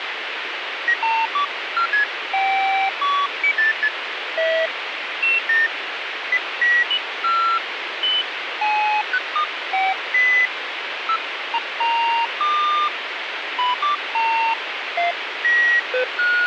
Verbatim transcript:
(no speech)